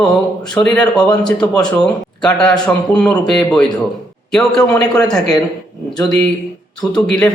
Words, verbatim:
শরীরের অবাঞ্ছিত পশম কাটা সম্পূর্ণরূপে বৈধ। কেউ কেউ মনে করে থাকেন যদি থুতু গিলে